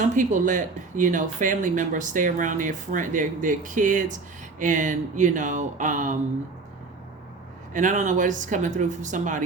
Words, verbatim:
Some people let, you know, family members stay around their friend, their their kids, and you know, um, and I don't know what is coming through from somebody